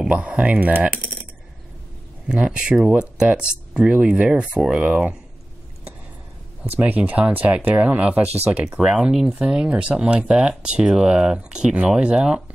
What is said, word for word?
behind that. Not sure what that's really there for though. It's making contact there. I don't know if that's just like a grounding thing or something like that to uh, keep noise out.